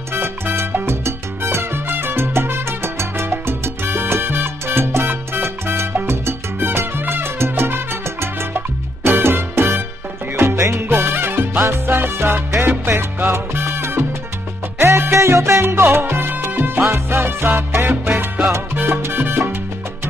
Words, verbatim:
Más salsa que pescado, es que yo tengo más salsa que pescado.